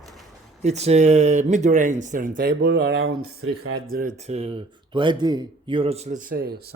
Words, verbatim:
It's a mid-range turntable, around three hundred twenty euros, let's say.